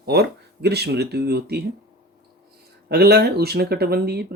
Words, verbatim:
और ग्रीष्म ऋतु भी होती है। अगला है उष्णकटिबंधीय